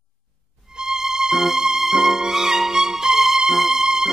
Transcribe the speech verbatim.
(no speech)